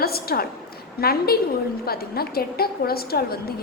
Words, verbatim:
cholesterol நண்டின் வந்து பார்த்திங்கன்னா கெட்ட கொலஸ்ட்ரால் வந்து